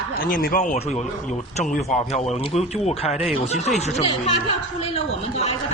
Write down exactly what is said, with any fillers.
那你没告诉我说有有正规发票啊？你给我就给我开这个，我寻思这是正规的。发票出来了，我们都挨个。